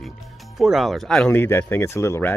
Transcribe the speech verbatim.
four dollars. I don't need that thing. It's a little ratchet.